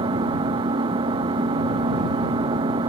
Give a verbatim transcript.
(no speech)